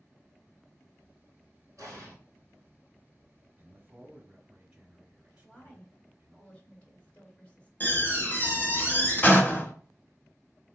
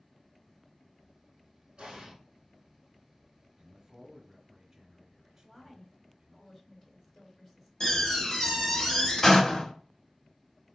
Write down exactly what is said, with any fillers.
And the forward rep rate generator. Why? Establishment is still persistent.